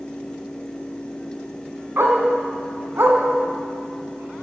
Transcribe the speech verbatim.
(no speech)